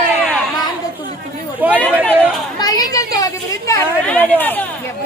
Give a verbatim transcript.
மாந்த துளி துளி ஒரு மயில்கள் தோதி விழுந்தார்கள்.